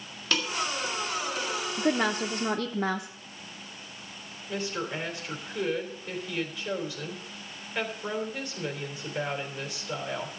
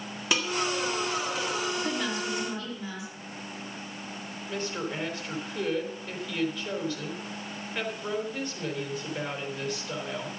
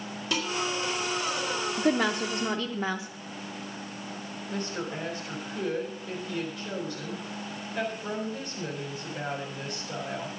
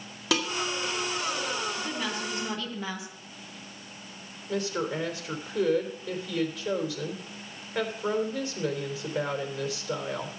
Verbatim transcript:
Good Master does not eat the mouse. Mister Astor could, if he had chosen, have thrown his minions about in this style.